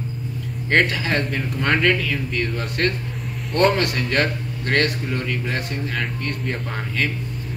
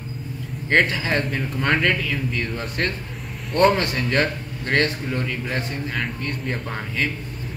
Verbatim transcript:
It has been commanded in these verses, O Messenger, grace, glory, blessings and peace be upon him,